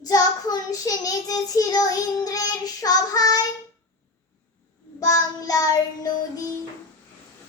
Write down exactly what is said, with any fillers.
যখন সে নেচেছিল ইন্দ্রের সভায় বাংলার নদী।